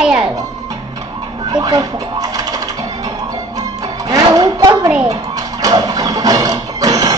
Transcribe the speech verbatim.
hay algo. ¿Qué cofre? ¡Ah, un cofre!